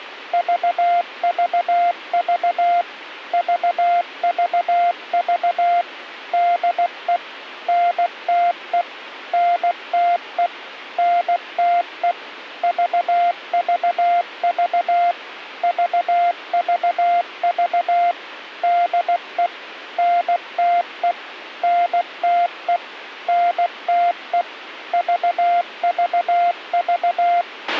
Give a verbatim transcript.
(no speech)